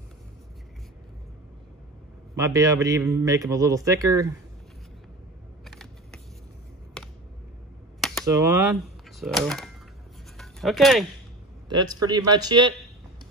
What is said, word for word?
Might be able to even make them a little thicker. So on. So, okay. That's pretty much it.